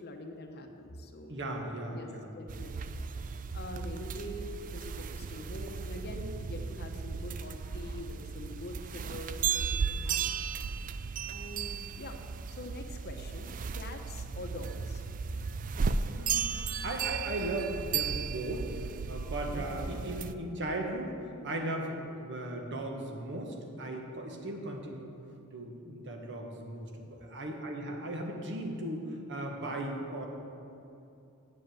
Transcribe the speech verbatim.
flooding that happens. So yeah, yeah. Yes, definitely. Uh, basically, just stay there. And again, get to have some good hot tea with some good peppers that you can have. And yeah, so next question, cats or dogs? I, I, I love them both, uh, but uh, in, in childhood, I love uh, dogs most. I co- still continue to the dogs most. I, I, ha- I have a dream to uh, buy or